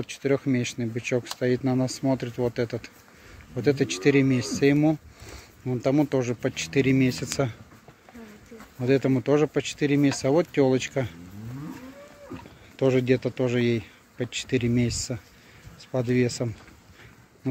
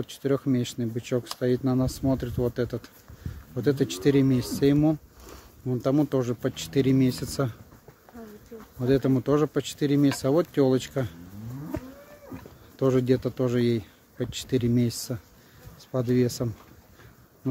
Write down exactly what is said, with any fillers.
Четырехмесячный бычок стоит на нас, смотрит. Вот этот. Вот это четыре месяца ему. Вон тому тоже по четыре месяца. Вот этому тоже по четыре месяца. А вот телочка. Тоже где-то тоже ей по четыре месяца с подвесом.